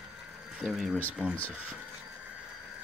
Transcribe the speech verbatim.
Very responsive.